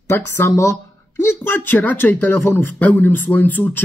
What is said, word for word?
Tak samo nie kładźcie raczej telefonu w pełnym słońcu, czy